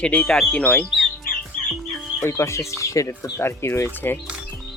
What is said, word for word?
সেটাই টার্কি নয়, ওই পাশে সেটা তো টার্কি রয়েছে।